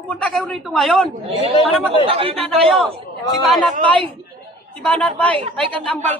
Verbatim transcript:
Pupunta kayo rito ngayon para magkita tayo. Si Banat Bay, si Banat Bay, may kanambal